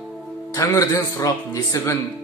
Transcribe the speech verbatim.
Тәңірден сұрап несібін